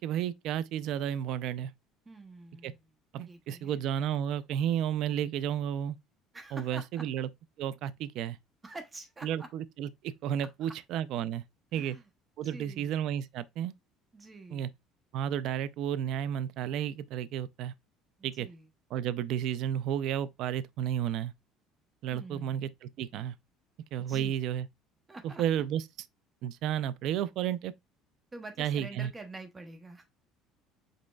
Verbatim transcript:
कि भाई क्या चीज़ ज़्यादा इम्पोर्टेंट है, ठीक है? अब हुँ। ये तो किसी को है। जाना होगा कहीं और मैं लेके जाऊँगा वो और वैसे भी लड़कों की औकात ही क्या है? अच्छा। लड़कों की चलती कौन है, पूछता कौन है, ठीक है? वो तो जी, डिसीज़न वहीं से आते हैं, ठीक जी, है? वहाँ तो डायरेक्ट वो न्याय मंत्रालय ही की तरीके होता है, ठीक है? जी। और जब डिसीज़न हो गया वो पारित होना ही होना है, लड़कों के मन हुँ, की चलती कहाँ है, ठीक है? वही जी। जो है, तो फिर बस जाना पड़ेगा फॉरेन ट्रिप, तो क्या मतलब ही सरेंडर कहें? करना ही पड़ेगा।